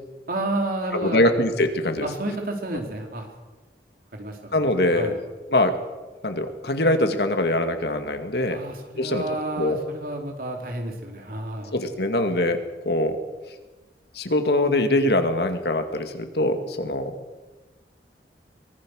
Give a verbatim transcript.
ああ、なるほど。あの大学院生っていう感じであ、す。そういう形なんですね。あ、わかりました。なのはい。で、まあ、なんだろう、限られた時間の中でやらなきゃなんないので、ああ、それどうしてもちょっとはそこうれはまた大変ですよね。ああ。そうですね、なので、こう、仕事でイレギュラーな何かがあったりすると、その